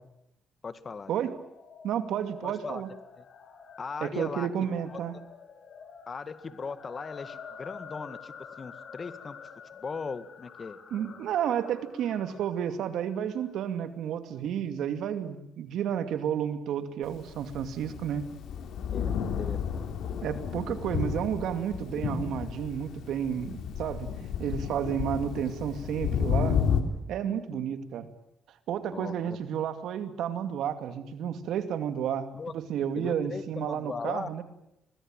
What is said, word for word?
Pode falar. Oi? Não, pode, Pode pode falar. falar. A É que área eu queria lá que brota, comentar. a área que brota lá, ela é gi- grandona, tipo assim, uns três campos de futebol. Como é que é? Não, é até pequena, se for ver, sabe? Aí vai juntando, né, com outros rios, aí vai virando aquele volume todo que é o São Francisco, né? É, interessante. É pouca coisa, mas é um lugar muito bem arrumadinho, muito bem, sabe? Eles fazem manutenção sempre lá. É muito bonito, cara. Outra coisa que a gente Nossa. viu lá foi tamanduá, cara. A gente viu uns três tamanduá. Tipo Nossa, assim, eu você viu ia em três cima lá no tamanduá carro, lá? né?